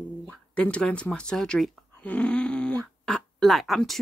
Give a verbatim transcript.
then to go into my surgery. Like, I'm too